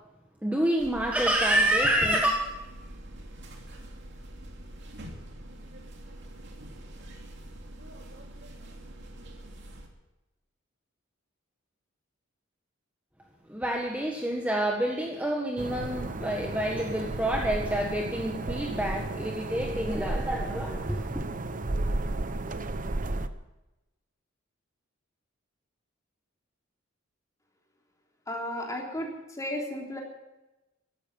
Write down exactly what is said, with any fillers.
doing market foundation. Validations are building a minimum vi- viable product, are getting feedback, irritating the Uh, I could say simpler